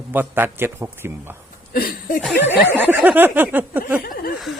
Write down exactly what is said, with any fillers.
บ่ตัดเจ็ดหกถิ่มบ่